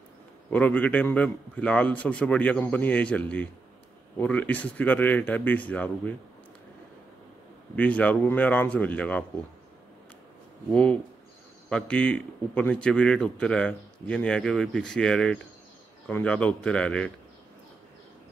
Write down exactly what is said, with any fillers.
और अभी के टाइम पे फ़िलहाल सबसे बढ़िया कंपनी यही चल रही। और इस स्पीकर रेट है बीस हज़ार रुपये बीस हज़ार रुपये में आराम से मिल जाएगा आपको वो। बाकी ऊपर नीचे भी रेट होते रहे, ये नहीं है कि वही फिक्स ही है रेट, कम ज़्यादा होते रहे रेट।